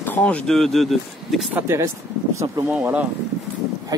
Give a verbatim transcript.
tranche de, de, de, d'extraterrestre, tout simplement, voilà.